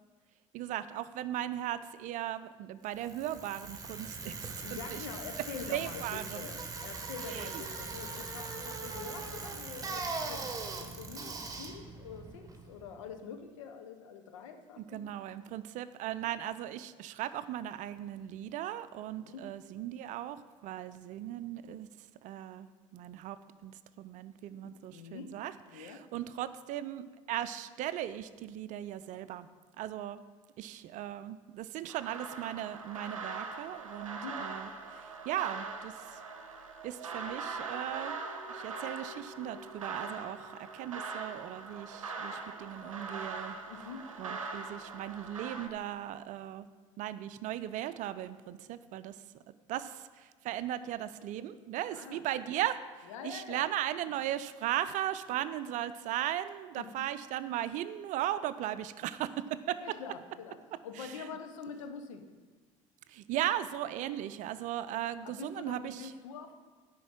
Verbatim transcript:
Wie gesagt, auch wenn mein Herz eher bei der hörbaren Kunst ist und Ja, nicht genau, bei der erzähl doch mal, Segbaren. bitte. Erzähl doch mal, wie wie was hast du gemacht? Was hast du gespielt oder singst oder alles Mögliche, alles, alle drei Sachen? Genau, im Prinzip, äh, nein, also ich schreibe auch meine eigenen Lieder und äh, singe die auch, weil Singen ist äh, mein Hauptinstrument, wie man so schön Mhm. sagt. Ja. Und trotzdem erstelle ich die Lieder ja selber. Also ich, äh, das sind schon alles meine, meine Werke und äh, ja, das ist für mich, äh, ich erzähle Geschichten darüber, also auch Erkenntnisse oder wie ich, wie ich mit Dingen umgehe und wie sich mein Leben da, äh, nein, wie ich neu gewählt habe im Prinzip, weil das, das verändert ja das Leben. Ne? Ist wie bei dir. Ja, ja, Ich ja. lerne eine neue Sprache, Spanien soll es sein, da fahre ich dann mal hin, ja, da bleibe ich gerade. Ja, klar, genau. Und bei dir war das so mit der Musik. Ja, so ähnlich. Also äh, Ach, bist du, gesungen habe ich. singst du auch?